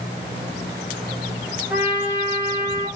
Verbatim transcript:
(no speech)